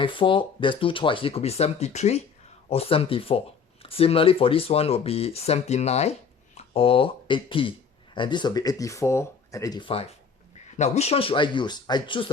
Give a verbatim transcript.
four, there's two choices. It could be seventy-three or seventy-four. Similarly, for this one will be seventy-nine or eighty. And this will be eighty-four and eighty-five. Now, which one should I use? I choose the